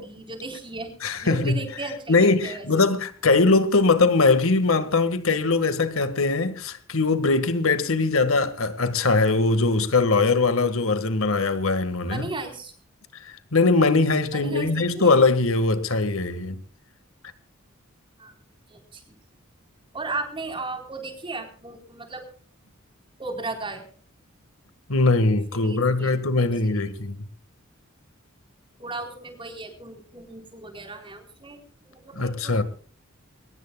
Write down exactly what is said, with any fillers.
जो देखी है, जो भी नहीं देखते अच्छा नहीं, नहीं लगता वैसे। मतलब कई लोग तो, मतलब मैं भी मानता हूँ कि कई लोग ऐसा कहते हैं कि वो ब्रेकिंग बैड से भी ज्यादा अ- अच्छा है, वो जो उसका लॉयर वाला जो वर्जन बनाया हुआ है इन्होंने। Money heist. नहीं नहीं, मनी हाइस्ट नहीं, मनी मनी हाइस्ट हाइस्ट देखी तो है। अलग ही है, वो अच्छा ही है ये। हाँ, ये अच्छी है। और आपने अ, वो देखी है वो, मतलब कोबरा काय, नहीं, सीरीज कोबरा थी, का तो मैंने वेब नहीं सीरीज। देखी। थोड़ा उसमें वही है, कुंग फू वुंग फू वगैरह है उसमें, मतलब बहुत अच्छा। कुछ